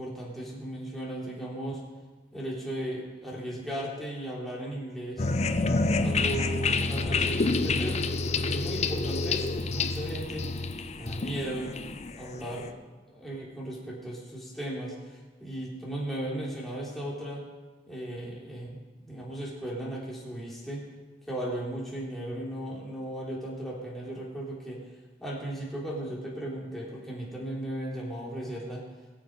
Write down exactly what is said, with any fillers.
importante eso que mencionas, digamos, el hecho de arriesgarte y hablar en inglés. Cuando, cuando es muy importante eso, mucha gente le da miedo hablar eh, con respecto a estos temas. Y Tomás, me habías mencionado esta otra, eh, eh, digamos, escuela en la que estuviste, que valió mucho dinero y no, no valió tanto la pena. Yo recuerdo que al principio cuando yo te pregunté, porque a mí también me habían llamado a ofrecerla,